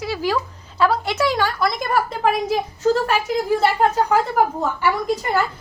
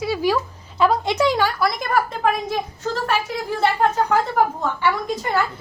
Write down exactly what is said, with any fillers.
Review. এবং এটাই নয়, অনেকে ভাবতে পারেন যে শুধু ফ্যাক্ট রিভিউ দেখা যাচ্ছে হয়তো বা ভুয়া, এমন কিছু নয়।